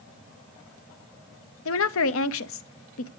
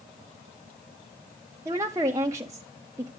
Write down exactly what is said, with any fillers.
They were not very anxious.